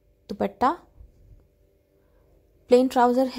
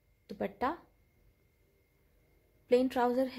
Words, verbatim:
dupatta, plane trouser